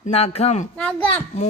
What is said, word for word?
നഖം നഖം